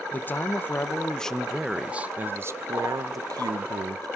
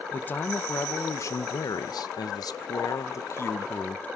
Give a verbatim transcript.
The time of revolution varies as the square of the cube will